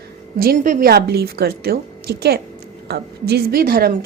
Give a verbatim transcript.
जिन पे भी आप बिलीव करते हो, ठीक है। अब जिस भी धर्म